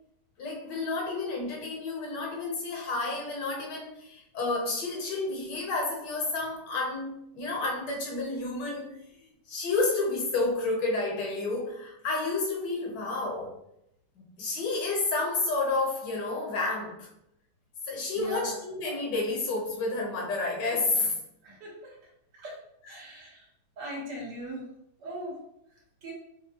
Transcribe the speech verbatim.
like will not even entertain you, will not even say hi, will not even uh, she'll she'll behave as if you're some un you know untouchable human. She used to be so crooked, I tell you. I used to feel, wow, she is some sort of, you know, vamp. So she watched Yeah. too many daily soaps with her mother, I guess. I tell you. Oh, keep